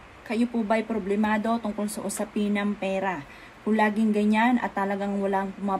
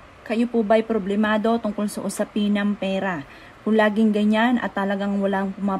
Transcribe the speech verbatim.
Kayo po ba'y problemado tungkol sa usapin ng pera? Kung laging ganyan at talagang walang